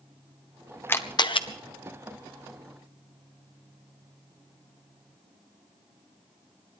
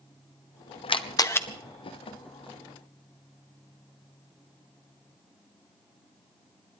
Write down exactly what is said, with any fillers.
(no speech)